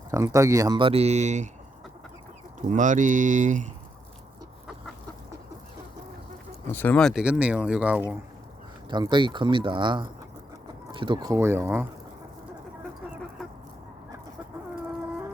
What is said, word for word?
장따기 한 마리, 두 마리, 설마 되겠네요. 이거 하고 장따기 큽니다. 키도 크고요.